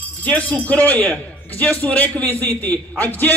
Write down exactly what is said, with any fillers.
Gdje su kroje, gdje su rekviziti, a gdje